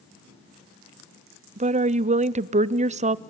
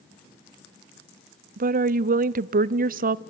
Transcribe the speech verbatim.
But are you willing to burden yourself